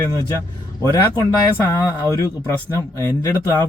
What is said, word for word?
എന്ന് വെച്ചാൽ ഒരാൾക്കുണ്ടായ സാ ഒരു പ്രശ്നം എൻ്റെ അടുത്ത് ആ